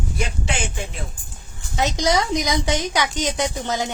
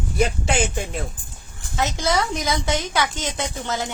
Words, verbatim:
एकटा येते नेऊ. ऐकलं निलांताई, काकी येत आहेत तुम्हाला